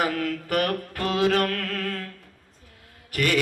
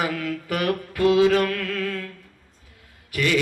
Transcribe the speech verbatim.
అంతఃపురం